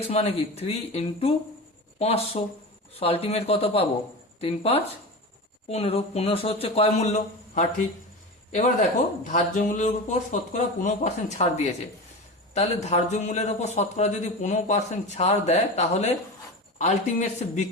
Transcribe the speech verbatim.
x মানে কি three into পাঁচশো, সো আলটিমেট কত পাবো তিন পাঁচ পনেরো। পনেরোশো হচ্ছে কয় মূল্য? হ্যাঁ ঠিক। এবার দেখো ধার্য মূল্যের উপর শতকরা পনেরো পার্সেন্ট ছাড় দিয়েছে, তাহলে ধার্য মূল্যের উপর শতকরা যদি পনেরো পার্সেন্ট ছাড় দেয় তাহলে আলটিমেট সে